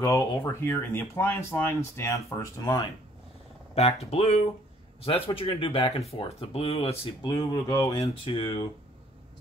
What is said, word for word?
go over here in the appliance line and stand first in line. Back to blue. So that's what you're going to do back and forth. The blue, let's see, blue will go into